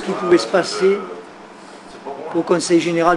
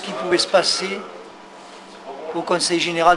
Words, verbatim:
Qui pouvait se passer au Conseil général